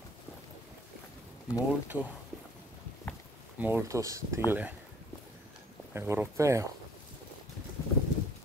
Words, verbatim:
molto molto stile europeo.